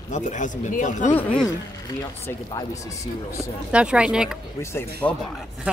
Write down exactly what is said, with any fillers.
Not that it hasn't been fun. It's been amazing. We don't say goodbye, we say see you real soon. That's right, Nick. We say bye-bye.